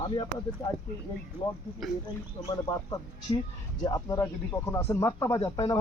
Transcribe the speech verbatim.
আমি আপনাদেরকে আজকে এই ব্লগ থেকে এটাই মানে বার্তা দিচ্ছি যে আপনারা যদি কখনো আসেন মাত্তা বাজার, তাই না?